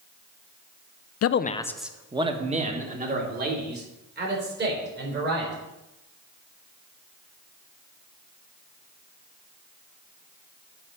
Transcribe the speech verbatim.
Double masks, one of men, another of ladies, added state and variety.